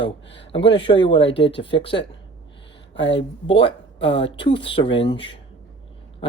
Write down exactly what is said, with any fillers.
So I'm going to show you what I did to fix it. I bought a tooth syringe